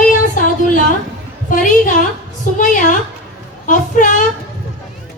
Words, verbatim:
Sadullah, ஃபரீகா, Sumaiya, Afra,